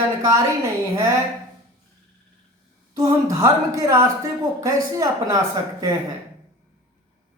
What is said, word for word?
जानकारी नहीं है तो हम धर्म के रास्ते को कैसे अपना सकते हैं।